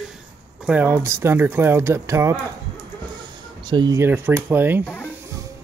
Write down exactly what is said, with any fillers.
clouds, thunder clouds up top, so you get a free play.